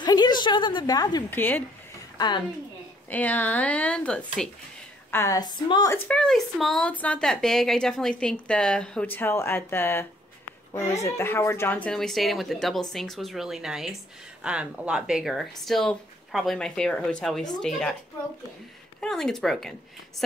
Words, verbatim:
I need to show them the bathroom, kid. Um, and let's see. Uh, small, it's fairly small. It's not that big. I definitely think the hotel at the, where was it? The Howard Johnson we stayed in with the double sinks was really nice. Um, a lot bigger. Still probably my favorite hotel we stayed at. I don't think it's broken. So